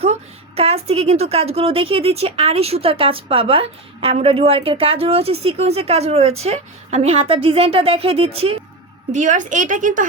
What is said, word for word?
কাজ থেকে কিন্তু কাজগুলো দেখিয়ে দিচ্ছি। আড়ি সুতার কাজ পাবা, এমব্রয়ডারি ওয়ার্কের কাজ রয়েছে, সিকোয়েন্সের কাজ রয়েছে। আমি হাতার ডিজাইনটা দেখিয়ে দিচ্ছি ভিউয়ার্স। এইটা কিন্তু